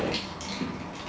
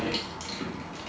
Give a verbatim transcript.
(no speech)